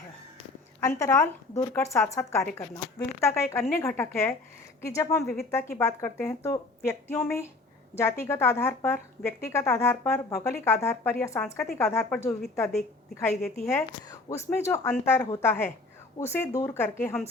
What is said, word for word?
है। अंतराल दूर कर साथ साथ कार्य करना विविधता का एक अन्य घटक है कि जब हम विविधता की बात करते हैं तो व्यक्तियों में जातिगत आधार पर, व्यक्तिगत आधार पर, भौगोलिक आधार पर या सांस्कृतिक आधार पर जो विविधता देख दिखाई देती है, उसमें जो अंतर होता है उसे दूर करके हम